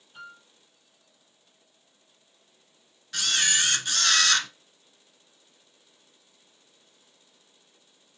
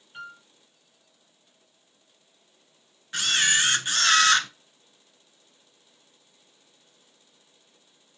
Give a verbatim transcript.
(no speech)